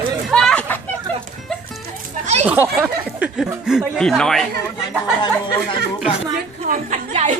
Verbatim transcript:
หินน้อยยืดคลองขันใหญ่